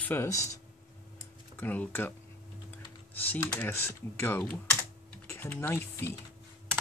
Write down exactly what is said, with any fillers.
First, I'm going to look up C S G O Knife.